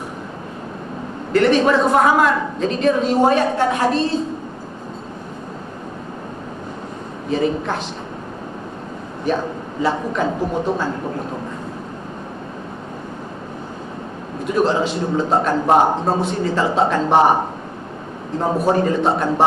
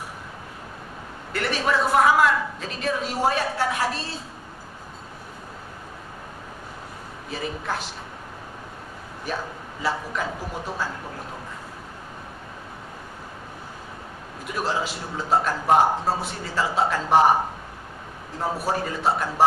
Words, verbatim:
Dia lebih pada kefahaman. Jadi dia riwayatkan hadis, dia ringkaskan, dia lakukan pemotongan-pemotongan. Itu juga orang sudah meletakkan ba. Imam Muslim dia tak letakkan ba. Imam Bukhari dia letakkan ba.